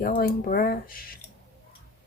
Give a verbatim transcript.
Yelling brush.